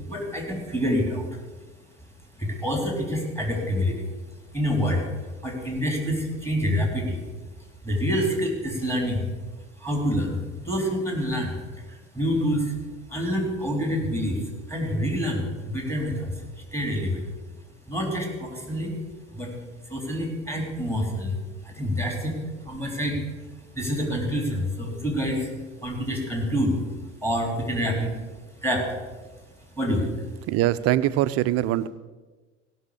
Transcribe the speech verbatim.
but I can figure it out. It also teaches adaptability. In a world where industries change rapidly, the real skill is learning how to learn. Those who can learn new tools, unlearn outdated beliefs, and relearn better methods stay relevant. Not just professionally, but socially and emotionally. I think that's it from my side. This is the conclusion. So if you guys want to just conclude or we can wrap it, wrap. What do you think? Yes, thank you for sharing your wonderful